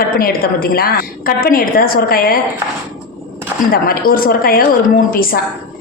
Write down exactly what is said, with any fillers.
Cut பண்ணி எடுத்தேன் பார்த்தீங்களா. கட் பண்ணி எடுத்தால் சுரக்காயை இந்த மாதிரி ஒரு சுரக்காயை ஒரு மூணு பீஸாக